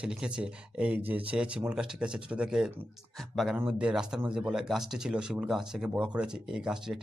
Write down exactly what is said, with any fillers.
লিখেছে এই যে সে শিমুল গাছটিকে সে ছোটো থেকে বাগানের মধ্যে রাস্তার মধ্যে বলে গাছটি ছিল শিমুল গাছ, সেকে বড় করেছে। এই গাছটির একটি